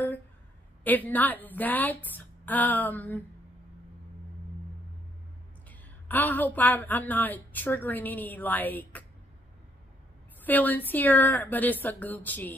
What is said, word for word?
if not that, um, I hope I, I'm not triggering any like feelings here, but it's a Gucci.